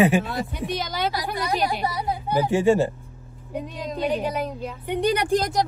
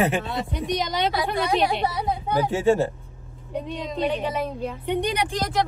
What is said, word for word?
सिंधी अलाए पसंद नथी अचे नथी अचे न सिंधी नथी अचे सिंधी नथी अचे